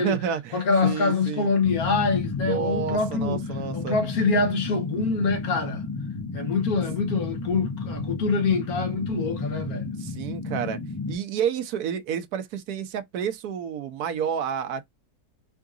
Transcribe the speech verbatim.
com aquelas sim, casas sim. coloniais, né? Nossa, ou o próprio, nossa, nossa. O próprio seriado Shogun, né, cara? É muito, é muito, a cultura oriental é muito louca, né, velho? Sim, cara. E, e é isso, ele- eles parecem que eles têm esse apreço maior a, a